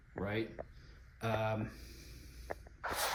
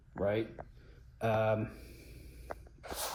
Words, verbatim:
right? Um,